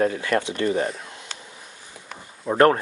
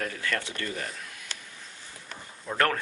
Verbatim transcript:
I didn't have to do that. Or don't have